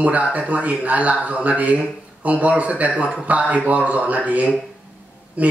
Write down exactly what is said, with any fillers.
มุดาแต่ตัวอีกงานละสอนนาดิงองบอลแต่ตัวทุพาอีบอลสอนนาดิง